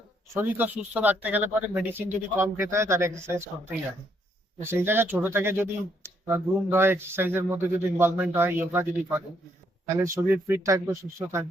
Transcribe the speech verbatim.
শরীরকে সুস্থ রাখতে গেলে পরে মেডিসিন যদি কম খেতে হয় তাহলে এক্সারসাইজ করতেই হবে। তো সেই জায়গায় ছোট থেকে যদি গ্রুমড হয়, এক্সারসাইজের মধ্যে যদি ইনভলভমেন্ট হয়, যোগা যদি করে, তাহলে শরীর ফিট থাকবে, সুস্থ থাকবে।